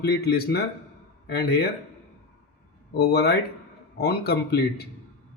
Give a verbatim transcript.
complete listener, and here override on complete.